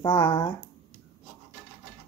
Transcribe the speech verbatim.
Bye.